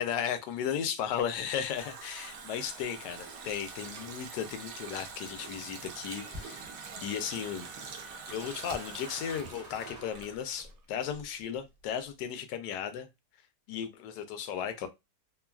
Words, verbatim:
É, comida nem se fala. Mas tem, cara. Tem, tem muita, tem muito lugar que a gente visita aqui. E assim, eu vou te falar, no dia que você voltar aqui pra Minas, traz a mochila, traz o tênis de caminhada e o protetor solar, é claro.